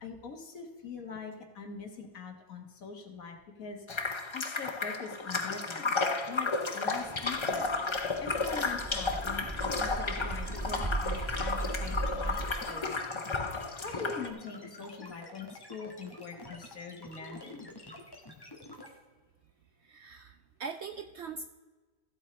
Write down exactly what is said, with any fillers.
I also feel like I'm missing out on social life because I'm so focused on business. Like last weekend, everyone went out and I just couldn't find quote unquote time to hang with office colleagues. How do you maintain a social life when school and work are so demanding? I think it comes